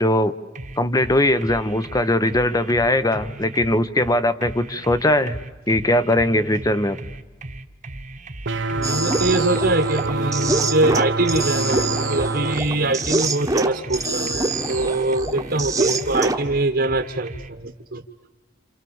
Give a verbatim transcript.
जो कंप्लीट हुई एग्जाम, उसका जो रिजल्ट अभी आएगा, लेकिन उसके बाद आपने कुछ सोचा है कि क्या करेंगे फ्यूचर में आप? मैंने तो ये सोचा है कि मुझे आईटी में जाएंगे, क्योंकि अभी आईटी में बहुत ज़्यादा स्कोप है, तो देखता हूँ कि इनको आईटी में जाना अच्छा लगता है। तो